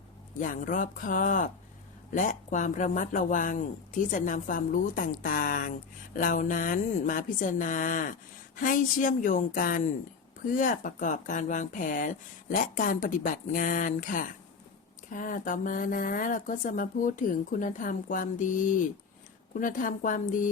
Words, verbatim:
อย่างรอบคอบและความระมัดระวังที่จะนำความรู้ต่างๆเหล่านั้นมาพิจารณาให้เชื่อมโยงกันเพื่อประกอบการวางแผนและการปฏิบัติงานค่ะค่ะต่อมานะเราก็จะมาพูดถึงคุณธรรมความดีคุณธรรมความดี